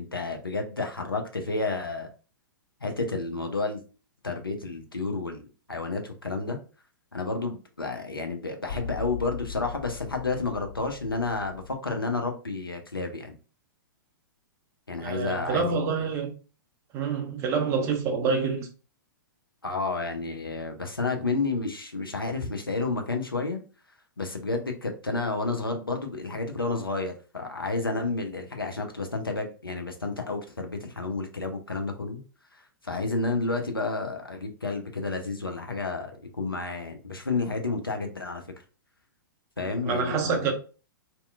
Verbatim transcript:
انت بجد حركت فيا حتة الموضوع، تربية الطيور والحيوانات والكلام ده. انا برضو ب... يعني ب- بحب قوي برضو بصراحة، بس لحد دلوقتي ما جربتهاش. ان انا بفكر ان انا اربي كلاب يعني. يعني عايز آه، كلاب عايز والله. مم. كلاب لطيفة والله جدا. اه يعني. بس انا مني مش مش عارف، مش لاقي لهم مكان شوية. بس بجد كنت انا وانا صغير برضو الحاجات دي كلها وانا صغير، فعايز انمي الحاجة عشان أنا كنت بستمتع بيها يعني، بستمتع قوي بتربية الحمام والكلاب والكلام ده كله. فعايز ان انا دلوقتي بقى اجيب كلب كده لذيذ ولا حاجه يكون معايا يعني. بشوف ان الحاجات دي ممتعه جدا على فكره. فاهم أنا يعني. حاسك